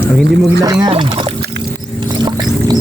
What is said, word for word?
Pag hindi mo gilalingan.